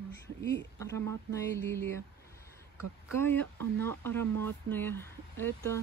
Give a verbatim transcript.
И ароматная лилия. Какая она ароматная. Это